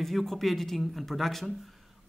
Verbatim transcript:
review, copy editing and production.